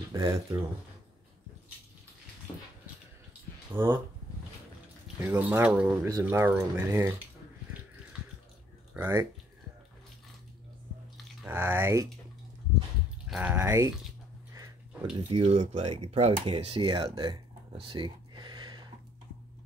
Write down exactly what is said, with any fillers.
Bathroom. Huh? Here go my room. This is my room in here. Right? Alright. Alright. What does the view look like? You probably can't see out there. Let's see.